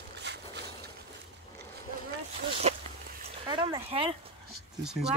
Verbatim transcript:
The rest was right on the head. This thing's